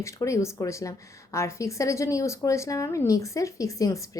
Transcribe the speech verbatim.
Mixed করে use করেছিলাম। আর ফিক্সারের জন্য ইউজ করেছিলাম আমি নিক্সের ফিক্সিং স্প্রে।